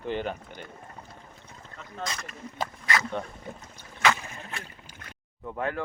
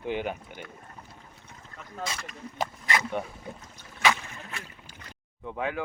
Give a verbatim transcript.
તો હેરાન કરે. તો ભાઈ લોકો